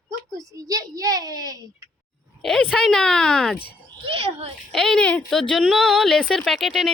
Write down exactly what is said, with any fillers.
খুব খুশি ইয়ে ইয়ে এই সাইনাজ কি হয় এই নে তোর জন্য লেসের প্যাকেট এনে